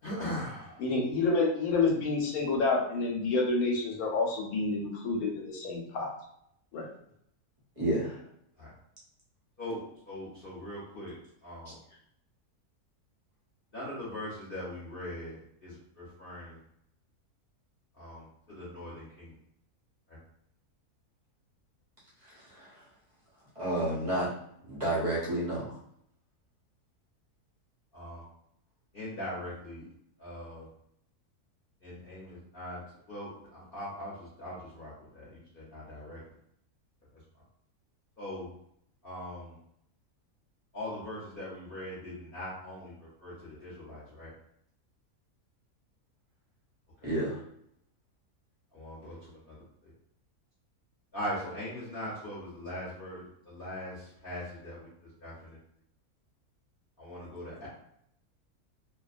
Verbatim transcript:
Meaning Edom, Edom is being singled out, and then the other nations are also being included in the same pot. Right. Yeah. So, so, so real quick, um, none of the verses that we read is referring um, to the northern kingdom, right? Uh, not directly, no. Um, indirectly, uh, in Amos nine, well, I'll, I'll just, I'll just rock with that. You said not directly. That's fine. So, um, all the verses that we read did not only refer to the Israelites, right? Okay. Yeah. I want to go to another thing. All right, so Amos nine twelve is the last verse, the last passage that we just got finished. I want to go to